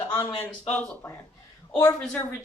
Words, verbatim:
the on-land disposal plan, or if reserve